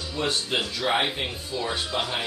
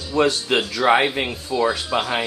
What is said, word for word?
was the driving force behind